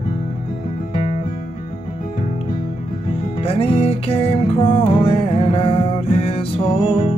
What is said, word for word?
Benny came crawling out his hole.